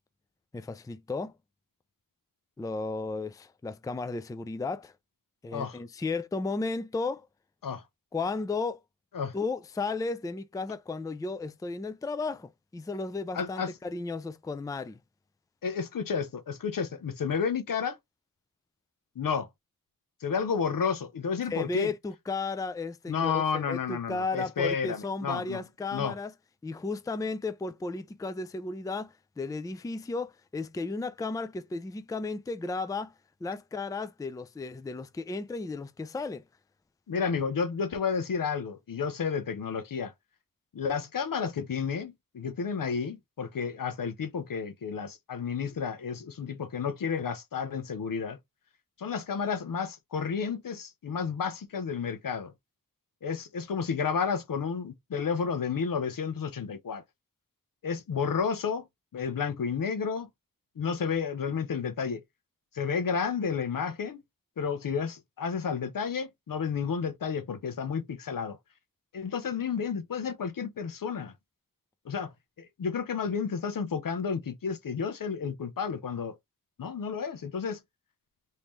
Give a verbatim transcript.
Me facilitó los, las cámaras de seguridad en, en Ah, cierto momento ah, cuando ah. tú sales de mi casa cuando yo estoy en el trabajo y se los ve Haz- bastante haz- cariñosos con Mari. eh, escucha esto, escucha esto. ¿Se me ve mi cara? No. Se ve algo borroso. Y te voy a decir Se por ve qué. tu cara, este Joe, No, se no, ve no, no, tu no, no. cara porque Espérame. son No, varias no, no. cámaras y justamente por políticas de seguridad del edificio es que hay una cámara que específicamente graba las caras de los, eh, de los que entran y de los que salen. Mira, amigo, yo, yo te voy a decir algo, y yo sé de tecnología. Las cámaras que tiene, que tienen ahí, porque hasta el tipo que, que las administra es, es un tipo que no quiere gastar en seguridad, son las cámaras más corrientes y más básicas del mercado. Es, es como si grabaras con un teléfono de mil novecientos ochenta y cuatro. Es borroso, es blanco y negro, no se ve realmente el detalle. Se ve grande la imagen, pero si ves, haces al detalle, no ves ningún detalle porque está muy pixelado. Entonces no inventes, puede ser cualquier persona. O sea, eh, yo creo que más bien te estás enfocando en que quieres que yo sea el, el culpable cuando no, no lo es. Entonces,